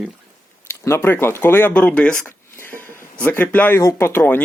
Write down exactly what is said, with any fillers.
Наприклад, коли я беру диск, закріпляю його в патроні,